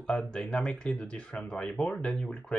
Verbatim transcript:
add dynamically the different variable, then you will create